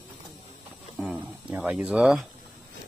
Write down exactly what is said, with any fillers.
嗯，你好意思。